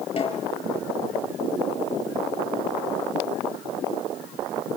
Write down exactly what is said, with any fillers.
(no speech)